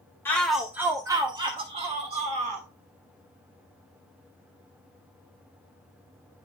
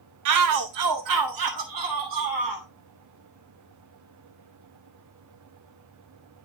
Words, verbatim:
Ow, ow, ow, ow, ow, ow.